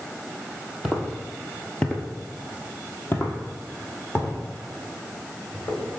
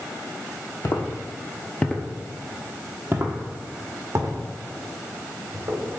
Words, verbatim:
(no speech)